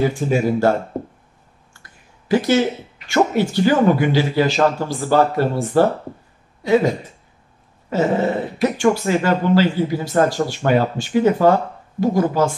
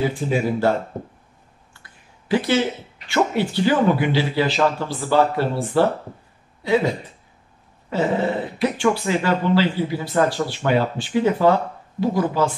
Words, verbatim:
belirtilerinden. Peki çok etkiliyor mu gündelik yaşantımızı baktığımızda? Evet. Ee, pek çok sayıda bununla ilgili bilimsel çalışma yapmış. Bir defa bu grup hastalığı